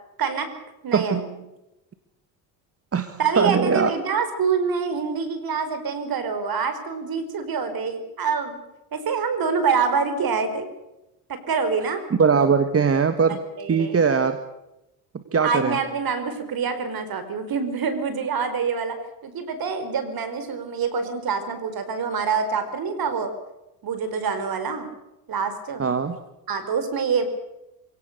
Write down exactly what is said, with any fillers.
कनक नयन। तभी कहते थे बेटा स्कूल में हिंदी की क्लास अटेंड करो, आज तुम जीत चुके होते। अब ऐसे हम दोनों बराबर के आए थे, टक्कर हो गई ना। बराबर के हैं पर ठीक है यार, अब क्या आज करें। मैं अपनी मैम को शुक्रिया करना चाहती हूँ कि मुझे याद है ये वाला, क्योंकि पता है जब मैंने शुरू में ये क्वेश्चन क्लास में पूछा था, जो हमारा चैप्टर नहीं था वो बूझे तो जानो वाला लास्ट, हाँ हाँ, तो उसमें ये